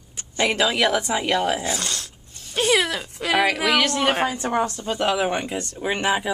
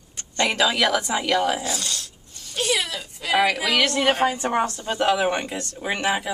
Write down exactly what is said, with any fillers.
Megan, don't yell. Let's not yell at him. Alright, well, you just need to find somewhere else to put the other one, because we're not going to